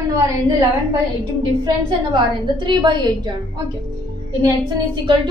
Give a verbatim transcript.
എന്ന് പറയുന്നത് eleven by eight ഉം ഡിഫറൻസ് എന്ന് പറയുന്നത് three by eight ആണ്. ഓക്കെ, ഇനി x n is equal to